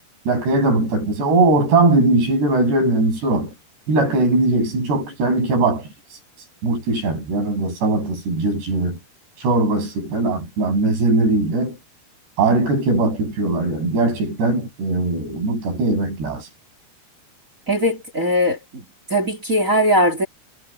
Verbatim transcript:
Plakaya da mutlaka. Mesela o ortam dediğin şeyde bence en önemlisi o. Plakaya gideceksin, çok güzel bir kebap yiyeceksin. Muhteşem. Yanında salatası, cırcırı, çorbası falan filan mezeleriyle harika kebap yapıyorlar yani. Gerçekten e, mutlaka yemek lazım. Evet, e, tabii ki her yerde